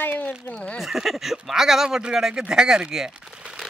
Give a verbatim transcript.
மாங்காய் தான் போட்டிருக்காடா, எங்கே தேங்காய் இருக்கு?